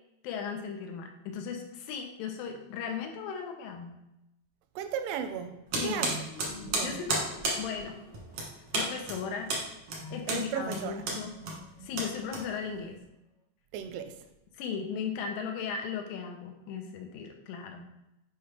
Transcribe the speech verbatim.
te hagan sentir mal. Entonces, sí, yo soy realmente buena en lo que hago. Cuéntame algo. ¿Qué haces? Yo soy, bueno, profesora. ¿Eres profesora? Sí, yo soy profesora de inglés. ¿De inglés? Sí, me encanta lo que, lo que hago, en ese sentido, claro.